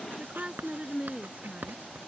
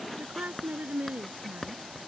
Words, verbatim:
The class met at Amelia's tonight.